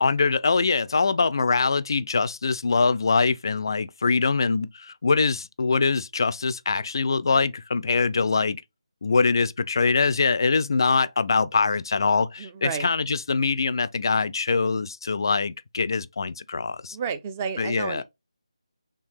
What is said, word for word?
under the oh yeah, it's all about morality, justice, love, life, and like freedom. And what is what is justice actually look like compared to like what it is portrayed as? Yeah, it is not about pirates at all. Mm, It's right. kind of just the medium that the guy chose to like get his points across. Right, because I But I know yeah.